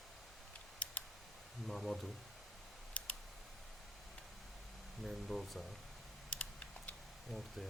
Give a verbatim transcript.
Mamadou, Mendoza ortaya